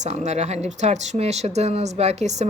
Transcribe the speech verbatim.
insanlara, hani tartışma yaşadığınız, belki isim